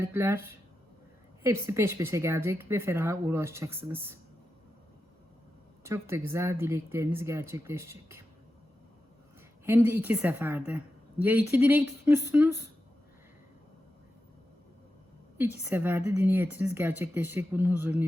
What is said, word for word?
Hepsi peş peşe gelecek ve feraha ulaşacaksınız. Çok da güzel dilekleriniz gerçekleşecek. Hem de iki seferde. Ya iki dilek tutmuşsunuz, iki seferde niyetiniz gerçekleşecek. Bunun huzurunu